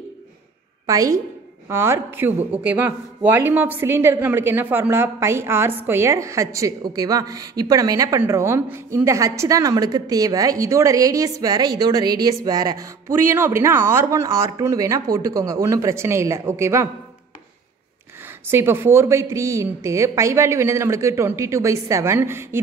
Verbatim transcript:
By R cube ஓகேவா. Volume of சிலிண்டருக்கு நம்மளுக்கு என்ன formula by R square H ஓகேவா. இப்போ நம்ம என்ன பண்ணுறோம், இந்த ஹச் தான் நம்மளுக்கு தேவை, இதோட ரேடியஸ் வேறு இதோட ரேடியஸ் வேறு. புரியணும் அப்படின்னா ஆர் ஒன் ஆர் டூன்னு வேணால் போட்டுக்கோங்க, ஒன்றும் பிரச்சனை இல்லை ஓகேவா. ஸோ இப்போ four by three into pi value என்னது நம்மளுக்கு டுவெண்ட்டி டூ பை செவன்.